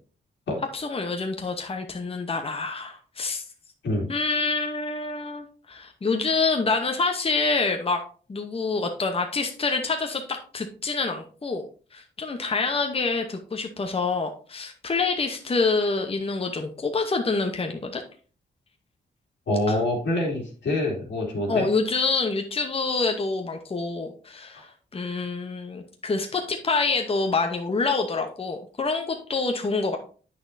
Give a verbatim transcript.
팝송을 요즘 더 잘 듣는다라. 음, 음, 요즘 나는 사실 막 누구 어떤 아티스트를 찾아서 딱 듣지는 않고 좀 다양하게 듣고 싶어서 플레이리스트 있는 거 좀 꼽아서 듣는 편이거든? 어, 플레이리스트? 오, 어, 좋은데? 요즘 유튜브에도 많고, 음, 그 스포티파이에도 많이 올라오더라고. 그런 것도 좋은 것 같아.